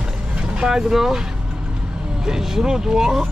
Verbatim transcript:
bagno, jakieś źródło.